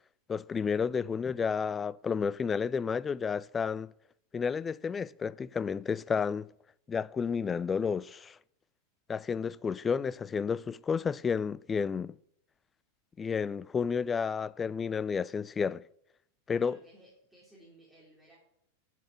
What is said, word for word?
Los primeros de junio ya, por lo menos finales de mayo, ya están, finales de este mes prácticamente están ya culminando los, haciendo excursiones, haciendo sus cosas y en, y en, y en junio ya terminan y hacen cierre. Claro, Pero que es, que es el, invi- el verano.